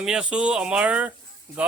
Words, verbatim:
আমি আছো আমাৰ